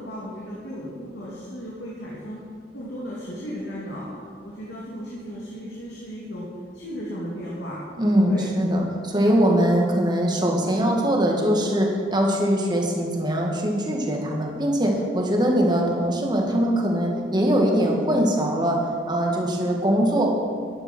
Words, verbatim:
到我觉得对我的工作是会产生更多的持续的干扰。我觉得这种事情其实是一种性质上的变化。嗯，是对。的，所以我们可能首先要做的就是要去学习怎么样去拒绝他们，并且我觉得你的同事们他们可能也有一点混淆了，呃，就是工作